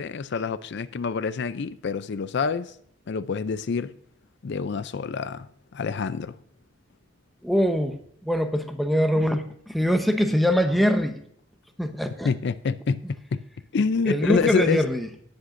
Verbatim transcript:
Eh, son las opciones que me aparecen aquí, pero si lo sabes, me lo puedes decir de una sola, Alejandro. Uh, bueno, pues compañero Raúl, si yo sé que se llama Jerry, el Lucas Eso, de es, Jerry.